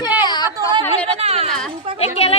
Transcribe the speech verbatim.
একে